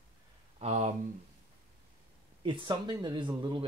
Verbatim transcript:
Um, it's something that is a little bit